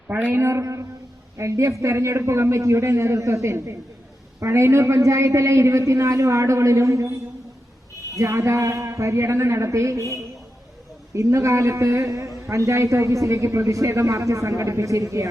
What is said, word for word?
Pazhayannur L D F തെരഞ്ഞെടുപ്പ് കമ്മിറ്റിയുടെ നേതൃത്വത്തിൽ പഴയന്നൂർ പഞ്ചായത്തിലെ ഇരുപത്തിനാല് വാർഡുകളിലും ജാഥ പര്യടനം നടത്തി ഇന്നു കാലത്ത് പഞ്ചായത്ത് ഓഫീസിലേക്ക് പ്രതിഷേധ മാർച്ച് സംഘടിപ്പിച്ചിരിക്കുകയാണ്.